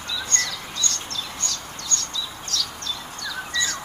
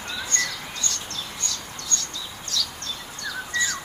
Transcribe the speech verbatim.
(no speech)